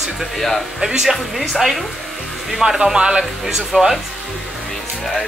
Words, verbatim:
zitten. Ja. En wie is echt het minst ijdel? Wie maakt het allemaal eigenlijk niet zoveel uit? Het minst ijdel.